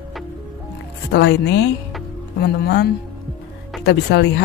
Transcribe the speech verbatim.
Setelah ini teman-teman, kita bisa lihat